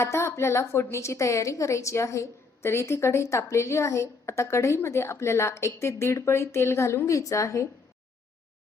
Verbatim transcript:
आता आपल्याला फोडणीची तयारी करायची आहे। तर इथे कढई तापलेली आहे। आता कढईमध्ये आपल्याला एक ते दीड पळी तेल घालून घ्यायचं आहे।